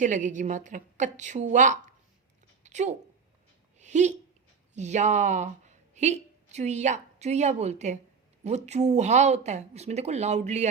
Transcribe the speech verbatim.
ये लगेगी मात्रा। कछुआ, चू ही या ही, चुईया, चुईया बोलते हैं, वो चूहा होता है, उसमें देखो लाउडली